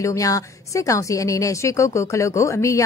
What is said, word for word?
လူများစစ်ကောင်စီအနေနဲ့ရွှေကုတ်ကိုခလုတ်ကိုအမိ